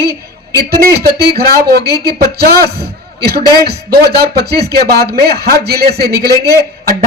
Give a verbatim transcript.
इतनी स्थिति खराब होगी कि पचास स्टूडेंट्स दो हज़ार पच्चीस के बाद में हर जिले से निकलेंगे।